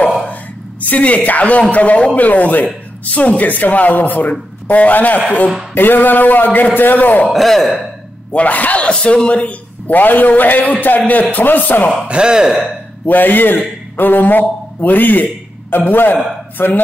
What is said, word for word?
sidii kacdoonkaba u bilowday suunka iskama aadan furin oo anaa ku og iyadana waa garteedo ee wala xal soo mari waayo waxay u taagneed toban sano ee waayeel culumo wariye abwaan